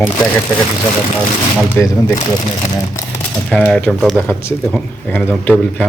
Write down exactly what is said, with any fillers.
Packet packet হিসাবে আপনার মাল পেয়ে যাবেন। দেখতে পাচ্ছেন এখানে ফ্যানের আইটেমটাও দেখাচ্ছি। দেখুন এখানে যেমন টেবিল ফ্যান